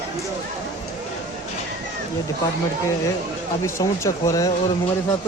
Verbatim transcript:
ये डिपार्टमेंट के अभी साउंड चेक हो रहा है और हमारे साथ